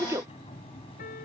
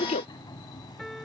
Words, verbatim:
Thank you.